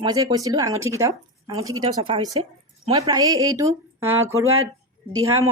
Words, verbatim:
মই যে কৈছিলোঁ আঙুঠিকেইটাও আঙুঠিকেইটাও চাফা হৈছে। মই প্ৰায়ে এইটো ঘৰুৱা দিহা